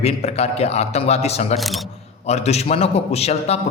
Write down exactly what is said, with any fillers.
विभिन्न प्रकार के आतंकवादी संगठनों और दुश्मनों को कुशलता